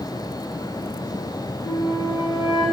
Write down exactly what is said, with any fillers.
(no speech)